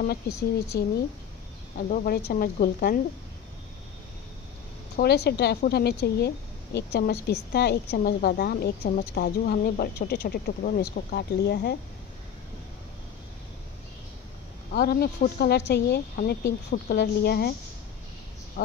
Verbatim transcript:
चम्मच पिसी हुई चीनी और दो बड़े चम्मच गुलकंद। थोड़े से ड्राई फ्रूट हमें चाहिए, एक चम्मच पिस्ता, एक चम्मच बादाम, एक चम्मच काजू। हमने बड़े छोटे छोटे टुकड़ों में इसको काट लिया है। और हमें फूड कलर चाहिए, हमने पिंक फूड कलर लिया है।